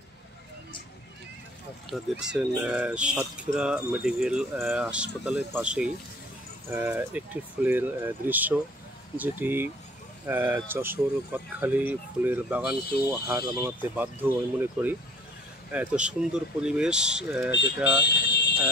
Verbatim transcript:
আপনারা দেখছেন সাতক্ষীরা মেডিকেল হাসপাতালের পাশেই একটি ফুলের দৃশ্য, যেটি যশোর কটখালি ফুলের বাগানকেও হার মানাতে বাধ্য আমি মনে করি। এত সুন্দর পরিবেশ, যেটা